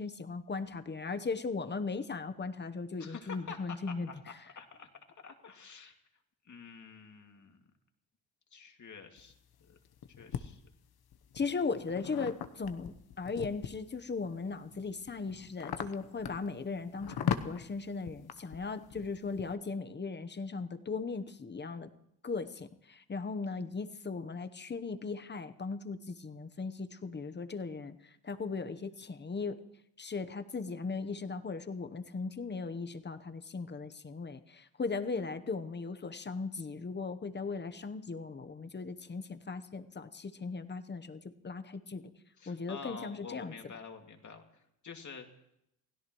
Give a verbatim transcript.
喜欢观察别人，而且是我们没想要观察的时候就已经注意到了这个点。嗯，确实，确实。其实我觉得这个总而言之，就是我们脑子里下意识的，就是会把每一个人当成活生生的人，想要就是说了解每一个人身上的多面体一样的个性，然后呢，以此我们来趋利避害，帮助自己能分析出，比如说这个人他会不会有一些潜意识他自己还没有意识到，或者说我们曾经没有意识到他的性格的行为会在未来对我们有所伤及，如果会在未来伤及我们，我们就在浅浅发现早期浅浅发现的时候就拉开距离，我觉得更像是这样子、啊、我明白了我明白了，就是